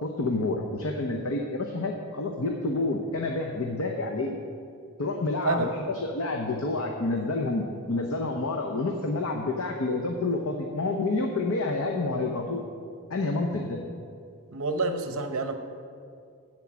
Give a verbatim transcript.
وسط جمهورك وشايف ان الفريق يا باشا هات خلاص جبت جول كنبه بتذاكى عليه، تروح ملعب ال انا حداشر لاعب بتوعك منزلهم منزلهم ورا ونص الملعب بتاعك اللي قدام كله فاضي، ما هو مليون في المية هيهاجموا وهيضغطوك. انهي منطق ده؟ والله بص يا صاحبي، انا